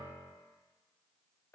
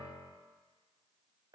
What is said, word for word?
(no speech)